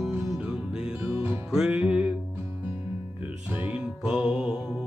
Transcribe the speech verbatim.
A little prayer to Saint Paul.